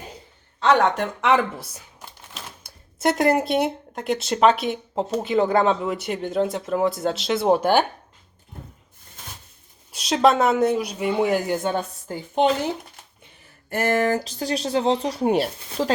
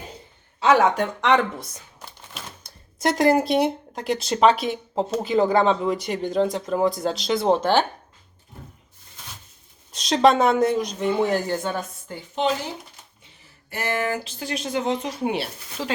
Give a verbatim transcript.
a latem arbuz. Cytrynki, takie trzy paki, po pół kilograma były dzisiaj w Biedronce w promocji za trzy złote. Trzy banany, już wyjmuję je zaraz z tej folii. Eee, czy coś jeszcze z owoców? Nie. Tutaj